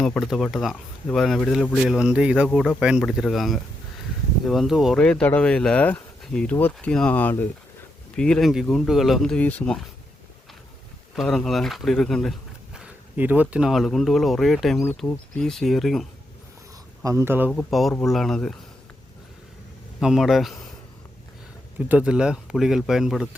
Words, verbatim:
படுத்தப்பட்டதான். இது பாருங்கள், விடுதலை புலிகள் வந்து இதை கூட பயன்படுத்தியிருக்காங்க. இது வந்து ஒரே தடவையில் இருபத்தி நாலு பீரங்கி குண்டுகளை வந்து வீசுமா. பாருங்களேன் எப்படி இருக்குண்டு. இருபத்தி நாலு குண்டுகளை ஒரே டைமில் தூக்கி வீசி எறியும். அந்தளவுக்கு பவர்ஃபுல்லானது நம்மளோட யுத்தத்தில் புலிகள் பயன்படுத்தி